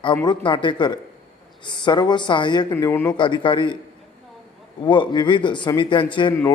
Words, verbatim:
अमृत नाटेकर, सर्व सहाय्यक निवडणूक अधिकारी व विविध समित्यांचे नो